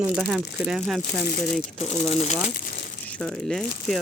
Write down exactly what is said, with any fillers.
Bunun da hem krem hem pembe renkte olanı var. Şöyle fiyat